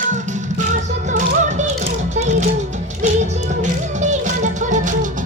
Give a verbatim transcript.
ఆశతోటి ముత్తైదు వేచి ఉంది మన కొరకు